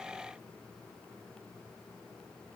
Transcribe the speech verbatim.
(no speech)